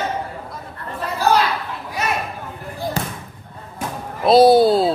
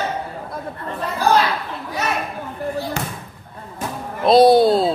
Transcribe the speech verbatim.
Oh!